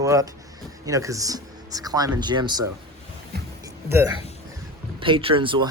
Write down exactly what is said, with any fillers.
up, you know, because it's a climbing gym, so the patrons will